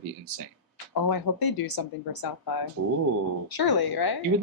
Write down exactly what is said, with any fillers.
be insane. Oh, I hope they do something for South by. Ooh. Surely, right? You would